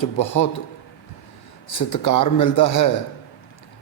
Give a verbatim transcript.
'ਚ ਬਹੁਤ ਸਤਿਕਾਰ ਮਿਲਦਾ ਹੈ।